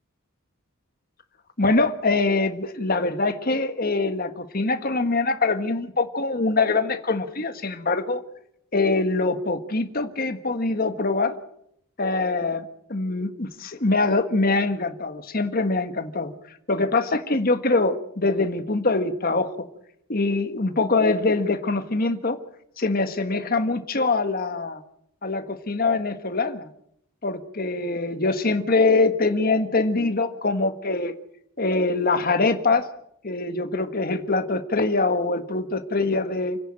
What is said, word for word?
Bueno, eh, la verdad es que eh, la cocina colombiana para mí es un poco una gran desconocida. Sin embargo, eh, lo poquito que he podido probar eh, mm, s- me ha, me ha encantado, siempre me ha encantado. Lo que pasa es que yo creo, desde mi punto de vista, ojo, y un poco desde el desconocimiento, se me asemeja mucho a la, a la cocina venezolana, porque yo siempre tenía entendido como que eh, las arepas, que yo creo que es el plato estrella o el producto estrella de,